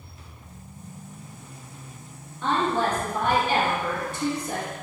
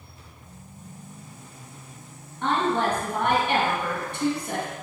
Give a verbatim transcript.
I'm blessed if I ever heard two such